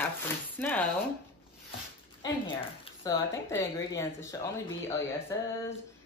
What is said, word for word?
have some snow in here. So I think the ingredients, it should only be, oh yeah, it says